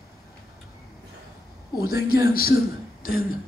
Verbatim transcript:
Och den gränsen, den